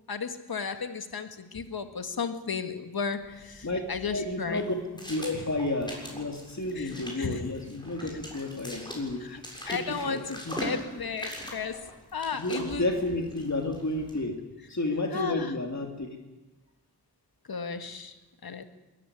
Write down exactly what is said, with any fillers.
At this point, I think it's time to give up or something. But My I just it's not tried. getting clear fire. You're still in the war. You're, it's not getting clear fire. So I don't want to get there because ah, it you will. definitely you are not going there. So imagine when you are not there. Gosh, I